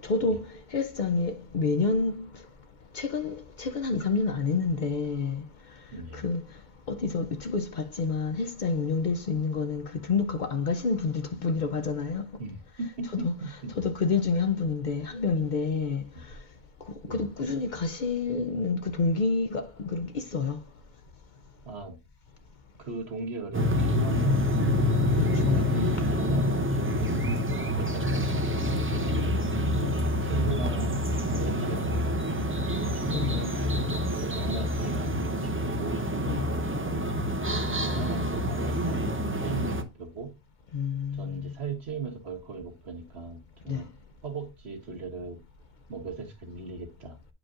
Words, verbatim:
저도 헬스장에 매년 최근 최근 한 삼 년 안 했는데 음. 그 어디서 유튜브에서 봤지만 헬스장이 운영될 수 있는 거는 그 등록하고 안 가시는 분들 덕분이라고 하잖아요. 음. 저도 저도 그들 중에 한 분인데 한 명인데 그, 그래도 꾸준히 가시는 그 동기가 그렇게 있어요. 아, 그 동기가 살찌우면서 벌크업이 목표니까 네. 허벅지 둘레를 뭐 몇 센치까지 늘리겠다.